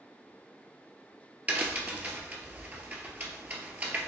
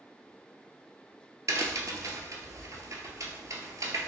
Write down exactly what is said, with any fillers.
(no speech)